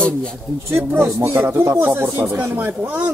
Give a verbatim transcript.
Ce prostie, cum poți să simți că nu mai poți?